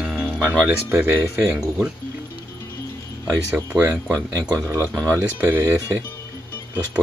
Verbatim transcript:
manuales P D F en Google. Ahí usted puede encontrar los manuales P D F, los puede